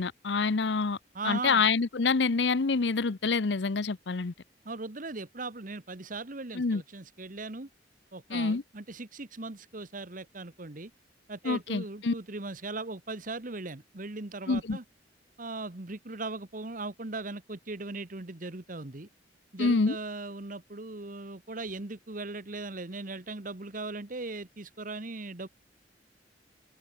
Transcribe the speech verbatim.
న ఆయన అంటే ఆహా! ఆయనకున్న నిర్ణయాన్ని మీ మీద రుద్దలేదు నిజంగా చెప్పాలంటే. ఆ! రుద్దలేదు. ఎప్పుడు ఆపలేదు. నేను పది సార్లు వెళ్ళాను హ్మ్. సెలక్షన్స్‌కెళ్ళాను. ఒక హ్మ్. అంటే సిక్స్ సిక్స్ మంత్స్‌కోసారి లెక్క అనుకోండి. లేతే టూ ఓకే. హ్మ్. టూ త్రీ మంత్స్‌కి అలా ఒక పది సార్లు వెళ్ళాను. వెళ్ళిన తర్వాత హుహు. ఆహ్, రిక్రూట్ అవ్వకపో అవ్వకుండా వెనక్కొచ్చేయడం అనేటువంటిది జరుగుతా ఉంది. హ్మ్. జరుగుతా ఉన్నప్పుడు కూడా ఎందుకు వెళ్ళట్లేదు అనలేదు. నేను వెళ్ళటానికి డబ్బులు కావాలంటే తీసుకోరా అని డబ్